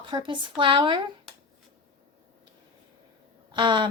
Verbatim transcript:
all-purpose flour. Um,